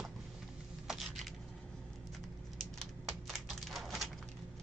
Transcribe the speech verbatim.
(no speech)